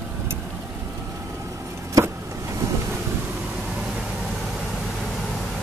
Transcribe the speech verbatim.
(no speech)